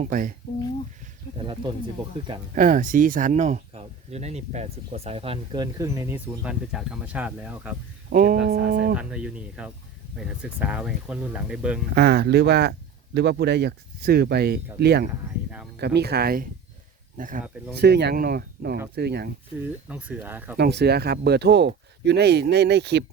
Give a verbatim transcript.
ลงไปแต่ละต้นสิบคือกันเออสีสันเนาะครับอยู่ในนี่แปดสิบกว่าสายพันธุ์เกินครึ่งในนี้สูญพันธุ์ไปจากธรรมชาติแล้วครับรักษาสายพันธุ์ไว้อยู่นี่ครับไปศึกษาไว้คนรุ่นหลังได้เบิ่งอ่าหรือว่าหรือว่าผู้ใดอยากซื้อไปเลี้ยงก็มีขายนะครับซื้อหยังเนาะน้องซื้อหยังซื้อน้องเสือครับน้องเสือครับเบอร์โทรอยู่ในในในคลิป